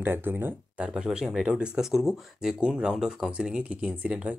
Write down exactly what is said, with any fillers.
একদমই নয়। তার পাশাপাশি আমরা এটাও ডিসকাস করব যে কোন round of কাউন্সিলিংয়ে key key incident হয়,